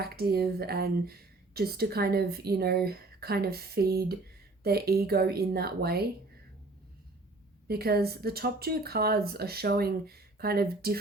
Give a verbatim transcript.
active and just to kind of, you know, kind of feed their ego in that way. Because the top two cards are showing kind of different